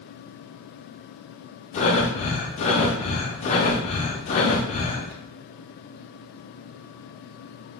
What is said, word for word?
(no speech)